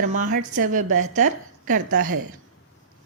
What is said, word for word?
गर्माहट से वह बेहतर करता है।